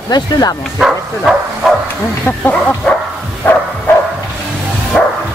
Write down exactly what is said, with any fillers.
Reste là, mon chéri, reste là.